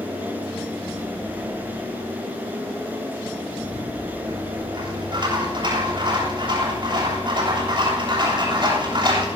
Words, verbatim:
(no speech)